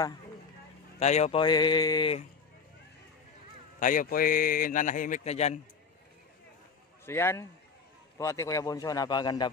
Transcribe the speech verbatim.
Tayo po ay tayo po ay nanahimik na dyan. So yan po ate Kuya Bonso, napakaganda.